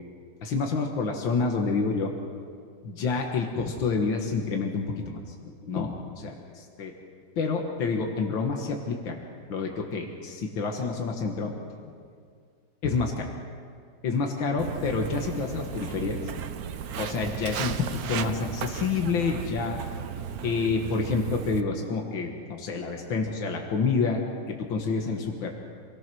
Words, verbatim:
así más o menos por las zonas donde vivo yo, ya el costo de vida se incrementa un poquito más, ¿no? O sea, este, pero te digo, en Roma se aplica lo de que, ok, si te vas a la zona centro, es más caro. Es más caro, pero ya si te vas a las periferias, o sea, ya es un poquito más accesible, ya, eh, por ejemplo, te digo, es como que, no sé, la despensa, o sea, la comida que tú consigues en el súper,